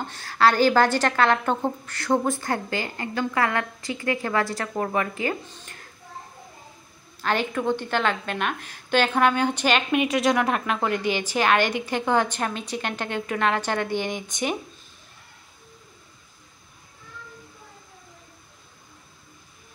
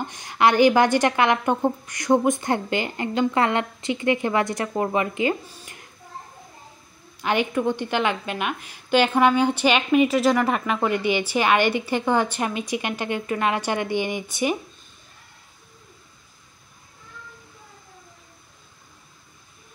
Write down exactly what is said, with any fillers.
আর এই ভাজিটা কালারটা খুব সবুজ থাকবে, একদম কালার ঠিক রেখে ভাজিটা করব আর কি, আর একটু গতিটা লাগবে না। তো এখন আমি হচ্ছে এক মিনিটের জন্য ঢাকনা করে দিয়েছি, আর এদিক থেকে হচ্ছে আমি চিকেনটাকে একটু নাড়াচাড়া দিয়ে নিচ্ছি।